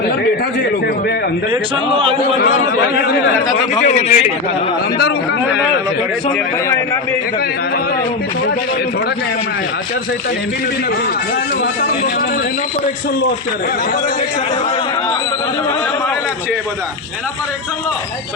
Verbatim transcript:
બેઠા છે એ લોકો એક્શન નો આગુ અંદર એક્શન કરવા એના બે થોડા કે એમાં આચાર સંહિતા એમપી બી નથી એના પર એક્શન લો અત્યારે એના પર એક્શન છે બધા એના પર એક્શન લો।